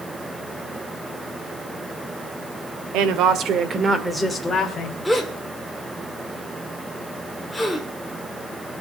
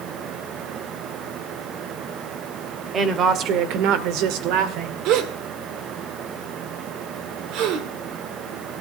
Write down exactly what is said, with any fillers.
Anne of Austria could not resist laughing.